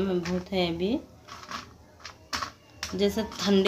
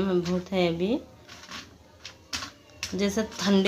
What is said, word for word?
मैं बहुत है अभी, जैसे ठंडे